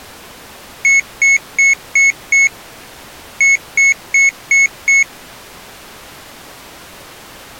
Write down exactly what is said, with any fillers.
(no speech)